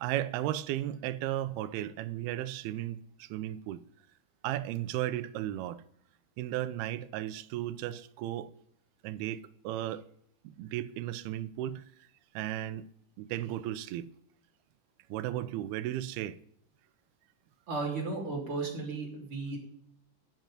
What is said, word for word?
I I was staying at a hotel and we had a swimming swimming pool. I enjoyed it a lot. In the night, I used to just go and take a dip in the swimming pool and then go to sleep. What about you? Where do you stay? Uh, you know, uh, personally, we